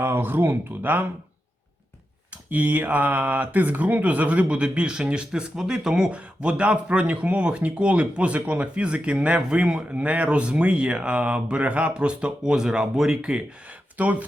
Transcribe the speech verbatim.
ґрунту. Да? І а, тиск ґрунту завжди буде більше, ніж тиск води, тому вода в природних умовах ніколи по законах фізики не, вим, не розмиє а, берега просто озера або ріки. В той,